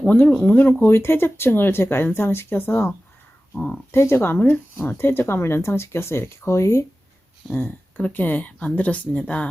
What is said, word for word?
오늘, 오늘은 거의 퇴적층을 제가 연상시켜서 어, 퇴적암을 어, 퇴적암을 연상시켜서 이렇게 거의 예, 그렇게 만들었습니다.